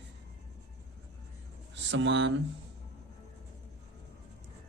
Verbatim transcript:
समान